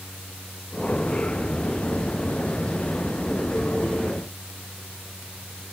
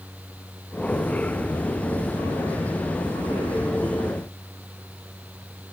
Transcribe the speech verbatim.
(no speech)